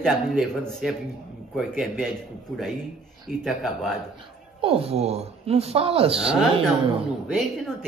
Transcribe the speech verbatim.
Está me levando sempre em qualquer médico por aí e está acabado. Ô, vô, não fala assim. Ah, não, não, não vem que não tem.